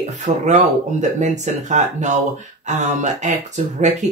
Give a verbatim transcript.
vooral omdat mensen gaan nou um, echt rekkie